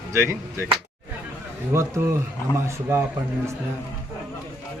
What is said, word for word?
ಜೈ ಹಿಂದ್ ಜೈ. ಇವತ್ತು ನಮ್ಮ ಶುಭ ಅಪಾರ್ಟ್ಮೆಂಟ್ಸ್ನ